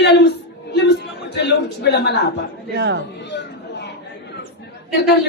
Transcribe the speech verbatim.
le mo le mo se mo tlela o tsibela malapa. Yeah.